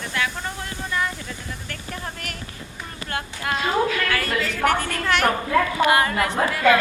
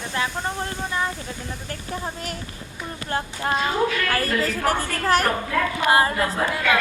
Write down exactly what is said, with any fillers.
সেটা তো এখনো বলবো না, সেটার জন্য তো দেখতে হবে পুরো ব্লগটা। আর এই পেছনে দিদি ভাই আর পেছনে